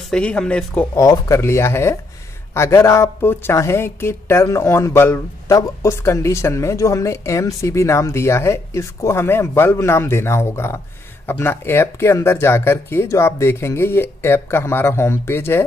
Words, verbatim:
से ही हमने इसको ऑफ कर लिया है। अगर आप चाहें कि टर्न ऑन बल्ब, तब उस कंडीशन में जो हमने एम सी बी नाम दिया है इसको हमें बल्ब नाम देना होगा। अपना ऐप के अंदर जाकर के जो आप देखेंगे ये ऐप का हमारा होम पेज है।